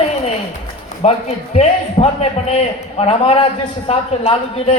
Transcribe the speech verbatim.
नहीं बल्कि देश भर में बने। और हमारा जिस हिसाब से लालू जी ने